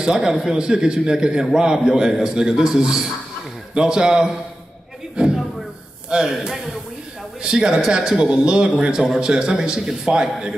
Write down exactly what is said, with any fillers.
So I got a feeling she'll get you naked and rob your ass, nigga. This is, don't y'all? Have you been over hey, regular week? She got a tattoo of a lug wrench on her chest. I mean, she can fight, nigga.